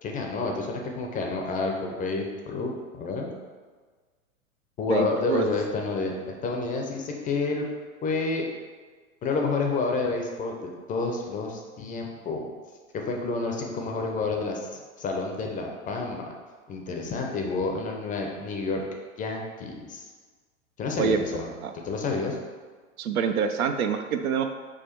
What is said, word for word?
Kayaknya oh, itu soalnya kayak como que I know I could pay blue, a ver. Jugador de baloncesto estadounidense dice que él fue uno de los mejores jugadores de béisbol de todos los tiempos, que fue incluido en los cinco mejores jugadores del Salón de la Fama. Interesante, jugó en los New York Yankees. Yo no sabía Oye, eso, ¿tú te lo sabías? Súper interesante, y más que tenemos